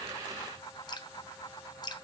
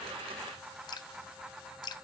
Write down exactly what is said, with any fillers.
(no speech)